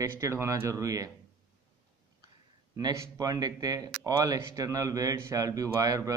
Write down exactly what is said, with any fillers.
Tested होना जरूरी है। नेक्स्ट पॉइंट देखते हैं, all external weld shall be wire